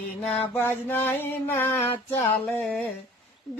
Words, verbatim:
না বাজনাই না চালে